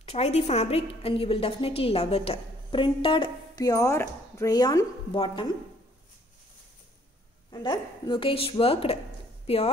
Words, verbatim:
Try the fabric and you will definitely love it. Printed pure rayon bottom and a Mukesh worked pure